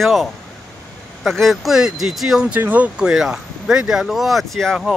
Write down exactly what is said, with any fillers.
吼，大家过日子拢真好过啦，买条螺仔食吼。